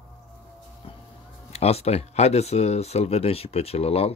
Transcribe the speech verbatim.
Asta e. Haideți să, să-l vedem și pe celălalt.